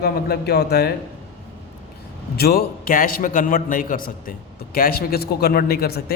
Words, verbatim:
का मतलब क्या होता है, जो कैश में कन्वर्ट नहीं कर सकते। तो कैश में किसको कन्वर्ट नहीं कर सकते?